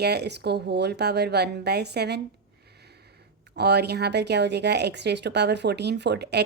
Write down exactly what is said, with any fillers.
है इसको whole power one by seven, और यहाँ पर क्या हो जाएगा x raise to power fourteen fort